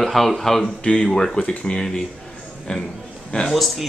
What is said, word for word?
How, how do you work with the community? And yeah. Mostly